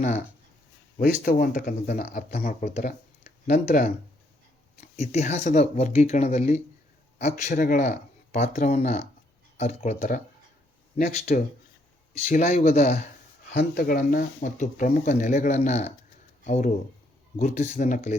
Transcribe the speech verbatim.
ವಹಿಸ್ತವೆ ಅಂತಕ್ಕಂಥದ್ದನ್ನು ಅರ್ಥ ಮಾಡ್ಕೊಳ್ತಾರೆ. ನಂತರ ಇತಿಹಾಸದ ವರ್ಗೀಕರಣದಲ್ಲಿ ಅಕ್ಷರಗಳ ಪಾತ್ರವನ್ನು ಅರ್ಥಕೊಳ್ತಾರೆ. ನೆಕ್ಸ್ಟ್ ಶಿಲಾಯುಗದ ಹಂತಗಳನ್ನು ಮತ್ತು ಪ್ರಮುಖ ನೆಲೆಗಳನ್ನು ಅವರು ಗುರುತಿಸೋದನ್ನು ಕಲಿತಾರೆ.